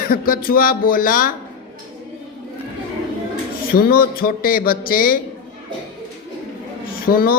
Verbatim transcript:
कछुआ बोला, सुनो छोटे बच्चे, सुनो